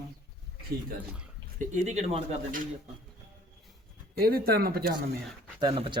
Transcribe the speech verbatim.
ਠੀਕ ਆ ਜੀ। ਤੇ ਇਹਦੀ ਕੀ ਡਿਮਾਂਡ ਕਰਦੇ ਭਾਈ ਆਪਾਂ? ਇਹਦੀ ਤਿੰਨ ਪਚਾਨਵੇਂ ਆ। ਤਿੰਨ ਪਚਾਨਵੇਂ